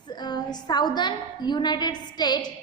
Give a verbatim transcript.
uh, southern United States